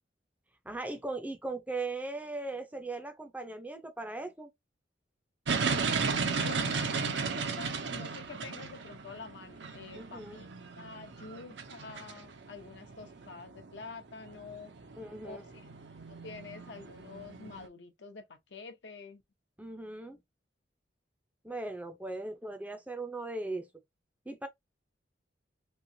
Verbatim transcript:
Ajá, ¿y con, y con qué sería el acompañamiento para eso? No sé qué tengas de pronto a la mano. Eh, Ujú, papita, yuca, algunas tostadas de plátano, o ujú, si no tienes algunos maduritos de paquete. ujú. Bueno, puede, podría ser uno de esos. Y